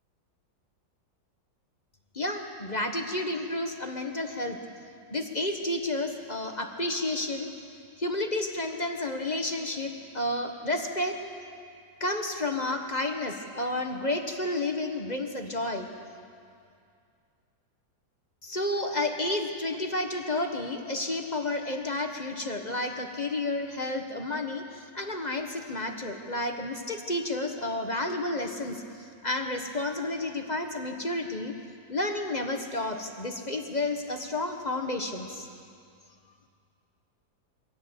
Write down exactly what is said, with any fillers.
Yeah, gratitude improves our mental health. This age teaches uh, appreciation, humility strengthens our relationship, uh, respect comes from our kindness, uh, and grateful living brings a joy. So, uh, age twenty-five to thirty uh, shape our entire future, like a career, health, money, and a mindset matter. Like mistakes teachers uh, valuable lessons, and responsibility defines a maturity. Learning never stops. This phase builds a strong foundations.